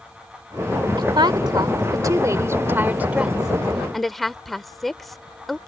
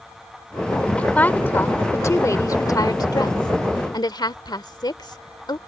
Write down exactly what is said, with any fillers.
By the clock, the two ladies retired to dress, and at half past six